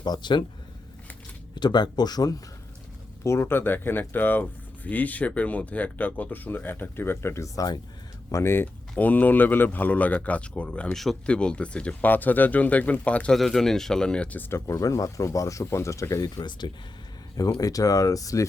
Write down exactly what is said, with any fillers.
পাচ্ছেন। এটা back portion, পুরোটা দেখেন একটা ভি শেপের মধ্যে একটা কত সুন্দর অ্যাট্রাকটিভ একটা ডিজাইন, মানে অন্য লেভেলের ভালো লাগা কাজ করবে। আমি সত্যি বলতেছি যে পাঁচ হাজার জন দেখবেন, পাঁচ হাজার জন ইনশাল্লাহ নেওয়ার চেষ্টা করবেন মাত্র বারোশো পঞ্চাশ টাকা এই ড্রেসটি। এবং এটার স্লিভ